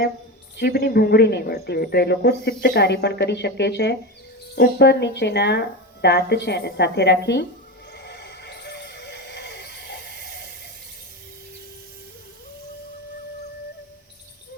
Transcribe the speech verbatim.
જીભની ભૂંગળી નહીં વળતી હોય તો એ લોકો સિદ્ધકારી પણ કરી શકે છે. ઉપર નીચેના દાંત છે એને સાથે રાખી